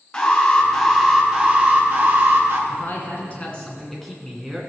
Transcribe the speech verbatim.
If I hadn't had something to keep me here,